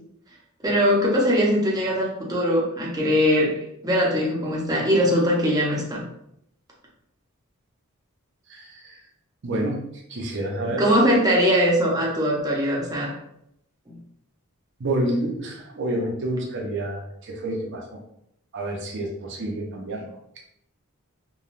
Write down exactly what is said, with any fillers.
Pero, ¿qué pasaría si tú llegas al futuro a querer ver a tu hijo cómo está y resulta que ya no está? Bueno, quisiera saber, ¿Cómo afectaría eso a tu actualidad? O sea, vol- obviamente buscaría qué fue lo que pasó, a ver si es posible cambiarlo.